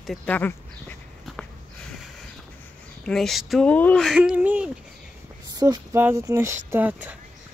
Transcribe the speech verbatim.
там нещо не ми съвпадат нещата.